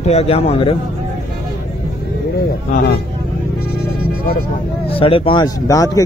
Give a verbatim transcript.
तो क्या मांग रहे हो? हाँ हाँ साढ़े पाँच। दांत के